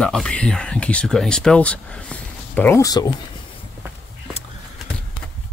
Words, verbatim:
that up here in case we've got any spills. But also